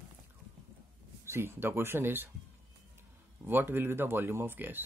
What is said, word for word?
See, the question is, what will be the volume of gas?